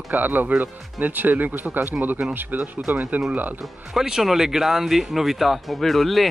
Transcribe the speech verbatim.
bloccarla, ovvero nel cielo in questo caso, in modo che non si veda assolutamente null'altro. Quali sono le grandi novità, ovvero le